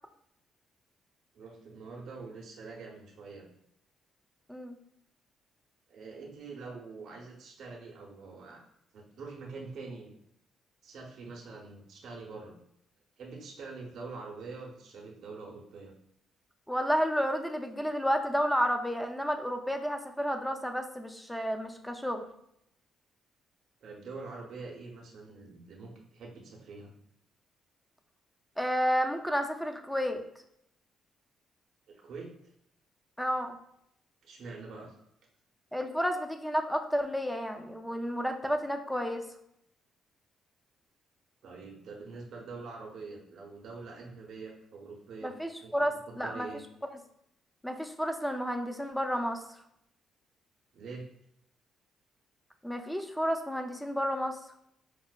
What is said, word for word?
رحت النهارده ولسه راجع من شويه. إمم. آه، انت لو عايزه تشتغلي او هتروحي مكان تاني، تسافري مثلا تشتغلي بره، تحبي تشتغلي في دولة عربية ولا تشتغلي في دولة أوروبية؟ والله العروض اللي بتجيلي دلوقتي دولة عربية، انما الأوروبية دي هسافرها دراسة بس مش مش كشغل. طيب دول عربية ايه مثلا اللي ممكن تحبي تسافريها؟ آه ممكن اسافر الكويت. الكويت؟ اه. اشمعنى بقى؟ الفرص بتيجي هناك اكتر ليا يعني، والمرتبات هناك كويسة. طيب ده بالنسبة لدولة عربية، لو دولة أجنبية أوروبية مفيش ممكن فرص، لا تفضلي مفيش ايه؟ فرص. مفيش فرص للمهندسين برا مصر. ليه؟ مفيش فرص مهندسين برا مصر.